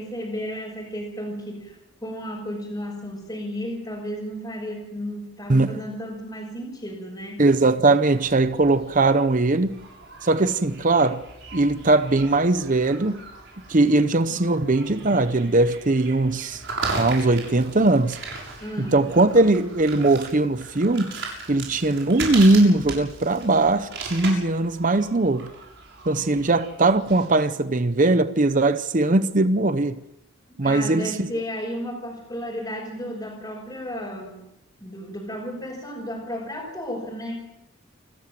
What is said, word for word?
perceberam essa questão que com a continuação sem ele, talvez não faria, não estava fazendo tanto mais sentido, né? Exatamente, aí colocaram ele, só que assim, claro, ele tá bem mais velho, que ele já é um senhor bem de idade, ele deve ter aí uns, ah, uns oitenta anos. Hum. Então, quando ele, ele morreu no filme, ele tinha no mínimo, jogando para baixo, quinze anos mais novo. Então, assim, ele já estava com uma aparência bem velha, apesar de ser antes dele morrer. Mas ah, eles... deve ser aí uma particularidade do, da própria, do, do próprio person... da própria ator, né?